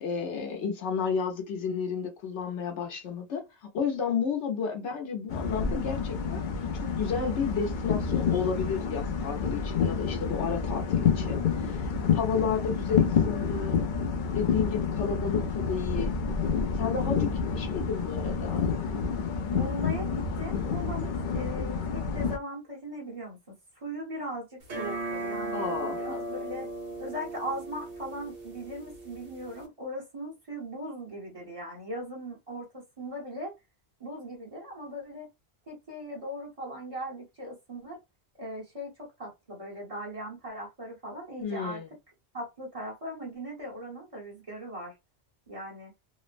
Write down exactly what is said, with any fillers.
Eee, insanlar yazlık izinlerini de kullanmaya başlamadı. O yüzden Muğla bu bence bu anlamda gerçekten çok güzel bir destinasyon olabilir yaz tatili için ya da işte bu ara tatil için. Havalar da güzel ısındı. Dediğin gibi kalabalık da değil. Sen daha önce gitmiş miydin bu arada? Muğla'ya gittim. Muğla'nın e, tek dezavantajı ne biliyor musun? Suyu birazcık soğuktur. Yani Aa, biraz böyle özellikle Azmak falan bilir misin bilmiyorum. Orasının suyu buz gibidir yani. Yazın ortasında bile buz gibidir ama böyle Fethiye'ye doğru falan geldikçe ısınır. E, şey çok tatlı böyle dalyan tarafları falan iyice hmm. artık tatlı taraflar ama yine de oranın da rüzgarı var. Yani